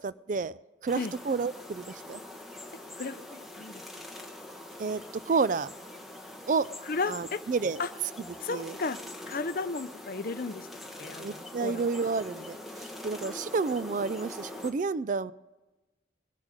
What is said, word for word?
使ってクラフトコーラを作りました。クラフトえーっと、コーラをクラあえ、家であ、作るっていう。そっか、カルダモンとか入れるんでしたっけ？あめっの、ちゃいろいコーラに。ろあるんで。で、だからシナモンもありましたし、コリアンダー